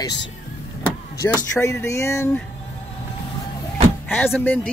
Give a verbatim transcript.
Just traded in, hasn't been